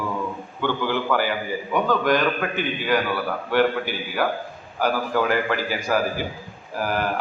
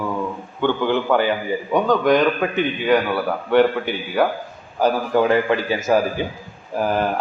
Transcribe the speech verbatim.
കുറിപ്പുകൾ പറയാമെന്ന് വിചാരിക്കും. ഒന്ന് വേർപെട്ടിരിക്കുക എന്നുള്ളതാണ്. വേർപെട്ടിരിക്കുക അത് നമുക്ക് അവിടെ പഠിക്കാൻ സാധിക്കും.